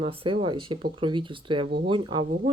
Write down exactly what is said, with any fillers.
сила і ще покровительствує вогонь, а вогонь